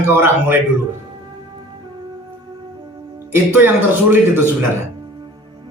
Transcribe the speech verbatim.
ke orang mulai dulu. Itu yang tersulit itu sebenarnya.